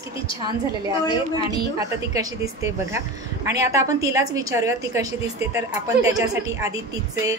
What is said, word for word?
किती छान झालेले आहे आणि आता ती कशी दिसते बघा. आणि आता आपण तिलाच विचारूया ती कशी दिसते. तर आपण त्याच्यासाठी आधी तिचे